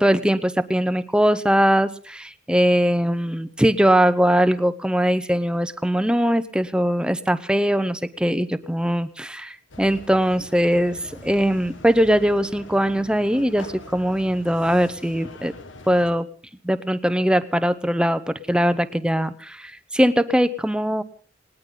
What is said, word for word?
todo el tiempo está pidiéndome cosas. em, si yo hago algo como de diseño, es como, no, es que eso está feo, no sé qué, y yo como... Entonces, em, pues yo ya llevo cinco años ahí y ya estoy como viendo a ver si eh, puedo de pronto migrar para otro lado, porque la verdad que ya siento que hay como